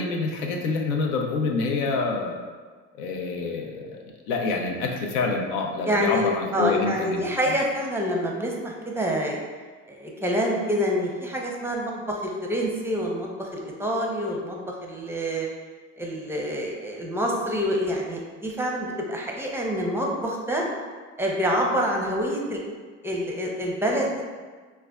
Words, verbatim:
من الحاجات اللي إحنا نقدر نقول إن هي آآ لأ، يعني الأكل فعلًا آه، لأ بيعبّر يعني عن آه، الهوية جدًا، يعني دي جدًا. حقيقة فعلًا لمّا بنسمع كده آآ كلام كده إن في حاجة اسمها المطبخ الفرنسي والمطبخ الإيطالي والمطبخ ال ال المصري، ويعني دي فعلًا بتبقى حقيقة إن المطبخ ده آآ بيعبّر عن هوية ال ال ال البلد